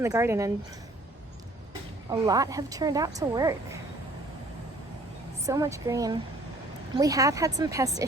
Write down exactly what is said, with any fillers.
in the garden, and a lot have turned out to work. So much green. We have had some pest